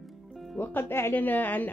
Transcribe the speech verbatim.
وقد أعلن عن